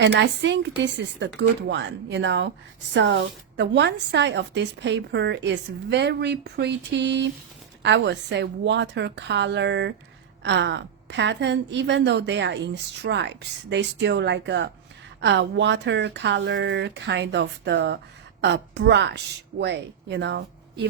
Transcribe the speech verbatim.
And I think this is the good one, you know. So the one side of this paper is very pretty, I would say watercolor uh, pattern. Even though they are in stripes, they still like a, a watercolor kind of the uh, brush way, you know. Even